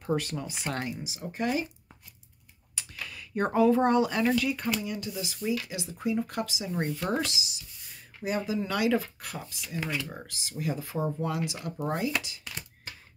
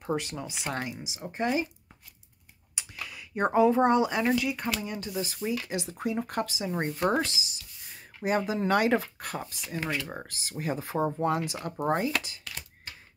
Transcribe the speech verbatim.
personal signs, okay? Your overall energy coming into this week is the Queen of Cups in reverse. We have the Knight of Cups in reverse. We have the Four of Wands upright.